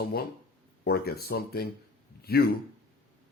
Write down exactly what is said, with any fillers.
someone or against something you